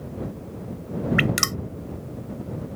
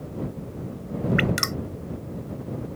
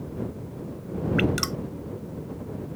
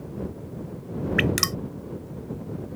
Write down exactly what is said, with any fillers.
(no speech)